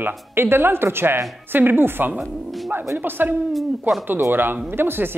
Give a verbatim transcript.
E dall'altro c'è... Sembri buffa, ma vai, voglio passare un quarto d'ora. Vediamo se si